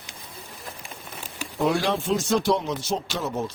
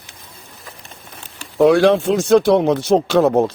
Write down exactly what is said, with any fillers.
Öğlen fırsat olmadı. Çok kalabalık.